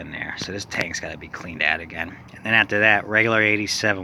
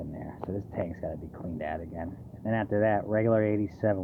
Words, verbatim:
in there. So this tank's got to be cleaned out again. And then after that, regular eighty-seven